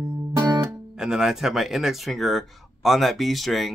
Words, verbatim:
And then I tap my index finger on that B string